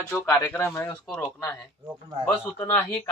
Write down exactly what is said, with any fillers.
जो कार्यक्रम है उसको रोकना है, रोकना है। बस उतना ही